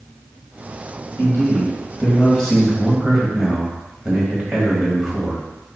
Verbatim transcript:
Indeed, their love seemed more perfect now than it had ever been before.